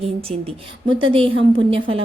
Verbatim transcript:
కలిగించింది. మృతదేహం పుణ్యఫలం